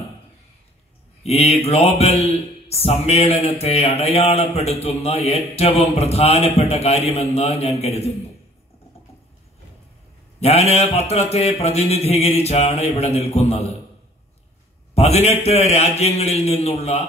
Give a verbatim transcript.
ഈ ഗ്ലോബൽ സമ്മേളനത്തെ അടയാളപ്പെടുത്തുന്ന ഏറ്റവും പ്രധാനപ്പെട്ട കാര്യമെന്ന് ഞാൻ കരുതുന്നു. ഞാൻ പത്രത്തെ പ്രതിനിധീകരിച്ചാണ് ഇവിടെ നിൽക്കുന്നത്. പതിനെട്ട് രാജ്യങ്ങളിൽ നിന്നുള്ള